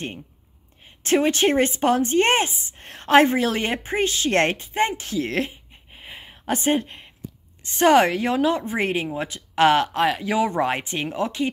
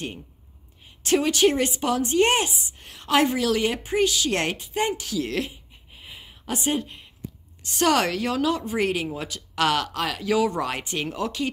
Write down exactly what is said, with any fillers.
To which he responds, yes, I really appreciate, thank you. I said, so you're not reading what uh, I, you're writing or keep